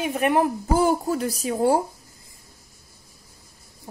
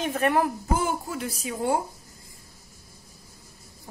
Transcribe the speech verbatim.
Vraiment beaucoup de sirop.